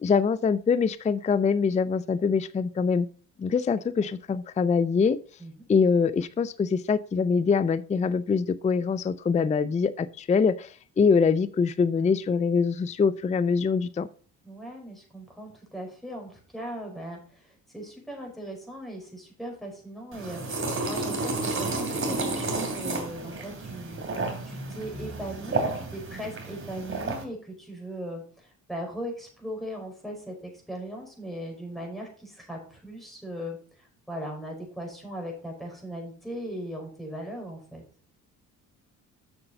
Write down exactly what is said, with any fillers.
J'avance un peu, mais je freine quand même, mais j'avance un peu, mais je freine quand même. Donc ça, c'est un truc que je suis en train de travailler Mmh mh. et heu et je pense que c'est ça qui va m'aider à maintenir un peu plus de cohérence entre, bah, ma vie actuelle et heu, la vie que je veux mener sur les réseaux sociaux au fur et à mesure du temps. Ouais, mais je comprends tout à fait. En tout cas, heu, bah, c'est super intéressant et c'est super fascinant et heu, moi j'aime bien c'est vraiment que c'est quelque chose, heu, dans quoi tu tu t'es épanouie, que tu t'es presque épanouie et que tu veux, heu, bah, re-explorer en fait cette expérience, mais d'une manière qui sera plus, heu, voilà, en adéquation avec ta personnalité et en tes valeurs, en fait.